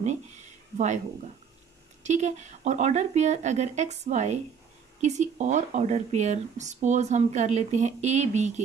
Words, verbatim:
में y होगा, ठीक है। और ऑर्डर पेयर अगर एक्स वाई किसी और ऑर्डर पेयर, सपोज हम कर लेते हैं ए बी के